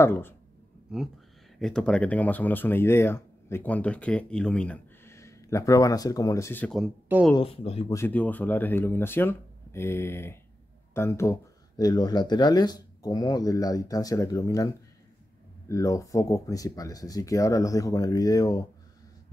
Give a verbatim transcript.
Esto para que tengan más o menos una idea de cuánto es que iluminan. Las pruebas van a ser como les hice con todos los dispositivos solares de iluminación, eh, tanto de los laterales como de la distancia a la que iluminan los focos principales. Así que ahora los dejo con el video